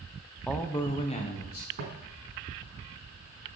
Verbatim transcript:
All burrowing animals.